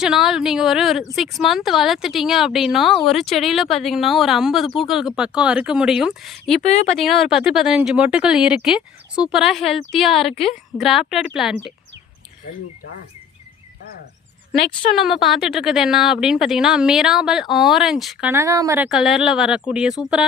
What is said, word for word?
First நாள் நீங்கள் ஒரு ஒரு சிக்ஸ் மந்த் வளர்த்துட்டிங்க அப்படின்னா ஒரு செடியில் பார்த்திங்கன்னா ஒரு ஐம்பது பூக்களுக்கு பக்கம் அறுக்க முடியும். இப்போவே பார்த்திங்கன்னா ஒரு பத்து பதினஞ்சு மொட்டுக்கள் இருக்குது. சூப்பராக ஹெல்த்தியாக இருக்குது கிராஃப்டட் பிளான்ட்டு. நெக்ஸ்ட்டு நம்ம பார்த்துட்ருக்குது என்ன அப்படின்னு பார்த்தீங்கன்னா மிராபல் ஆரஞ்சு கனகாமர கலரில் வரக்கூடிய சூப்பராக